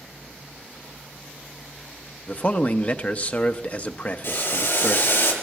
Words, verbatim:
The following letter served as a preface to the first